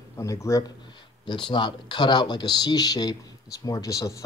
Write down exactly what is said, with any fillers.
on the grip. It's not cut out like a C shape. It's more just a